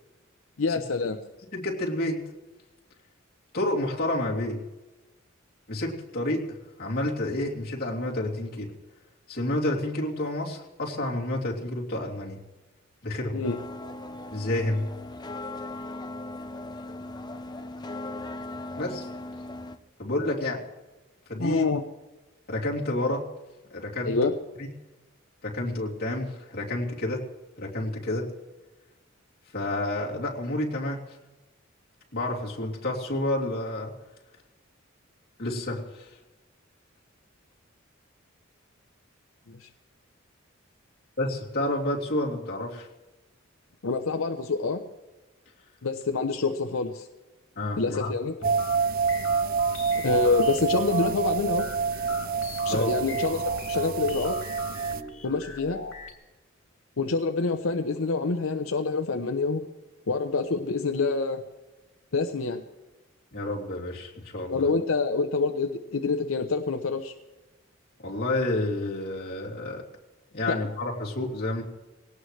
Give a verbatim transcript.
يا سلام. سكة البيت، طرق محترمة يا بيه. مسكت الطريق، عملت ايه، مشيت على مية وتلاتين كيلو. بس ال مية وتلاتين كيلو بتوع مصر اسرع من مية وتلاتين كيلو بتوع المانيا بخيرهم. مم. ازاي هنا؟ بس فبقول لك يعني، فدي اه. ركنت ورا، ركنت ايوه. وري، ركنت قدام، ركنت كده، ركنت كده. فلا اموري تمام، بعرف اسوق. انت بتعرف تسوق ولا لسه؟ ماشي. بس بتعرف بقى تسوق ولا ما بتعرفش؟ انا بصراحه بعرف اسوق اه، بس ما عنديش رخصه خالص اه للاسف معاك. يعني. آه بس ان شاء الله دلوقتي هو بعملها اهو. ش- اه يعني ان شاء الله شغال في الاجراءات وماشي فيها، وان شاء الله ربنا يوفقني باذن الله واعملها يعني ان شاء الله هنا في المانيا اهو، واعرف بقى اسوق باذن الله رسمي يعني. يا رب يا باشا ان شاء الله. ولو انت وانت برضه ايه إيه دنيتك يعني، بتعرف ولا ما بتعرفش؟ والله آه، يعني لا. بعرف اسوق زي ما